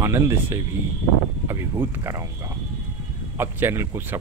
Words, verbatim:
आनंद से भी अभिभूत कराऊंगा। अब चैनल को सब